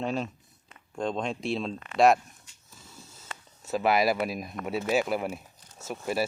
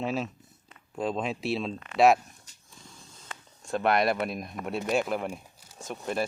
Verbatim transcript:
น้อยหนึ่งเพื่อบ่ให้ตีนมันด้านสบายแล้ววันนี้นะบ่ได้แบกแล้ววันนี้สุกไปได้